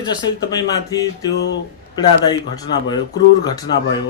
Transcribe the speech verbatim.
जसरी तपाईमाथि त्यो पीडादायी घटना भयो, क्रूर घटना भयो,